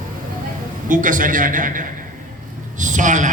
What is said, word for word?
buka sajadah, salat.